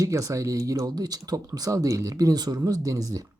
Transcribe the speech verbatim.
yasayla ilgili olduğu için toplumsal değildir. Birinci sorumuz Denizli.